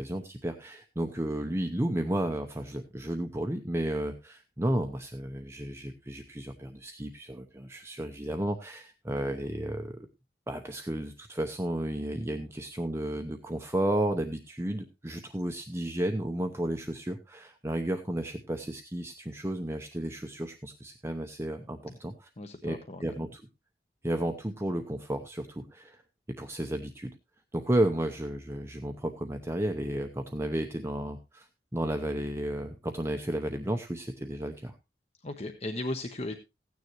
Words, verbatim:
occasion, tu y perds. Donc heu, lui, il loue, mais moi, heu, enfin je je loue pour lui, mais heu, non, non, moi ça j'ai j'ai j'ai plusieurs paires de skis, plusieurs paires de chaussures évidemment, heu et heu, bah, parce que de toute façon, il y a il y a une question de de confort, d'habitude, je trouve aussi d'hygiène, au moins pour les chaussures. À la rigueur qu'on n'achète pas ses skis, c'est une chose, mais acheter des chaussures, je pense que c'est quand même assez, heu, important Oui, ça peut un et peu, ouais. et avant tout et avant tout pour le confort, surtout et pour ses habitudes. Donc ouais, moi je je j'ai mon propre matériel et heu, quand on avait été dans dans la vallée, heu, quand on avait fait la vallée Blanche, oui, c'était déjà le cas. OK et niveau sécurité?